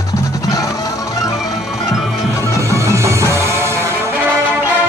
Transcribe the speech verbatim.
(no speech)